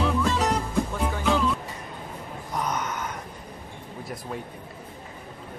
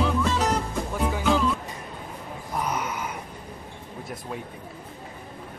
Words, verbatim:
What's going on? Ah, we're just waiting.